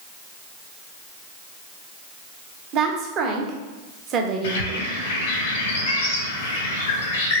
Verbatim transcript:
"That's Frank," said Lady Murphy.